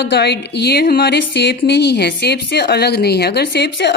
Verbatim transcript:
Guide ये हमारे shape में ही है, शेप से अलग नहीं है। अगर शेप से